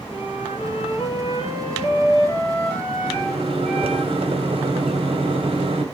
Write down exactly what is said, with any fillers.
(no speech)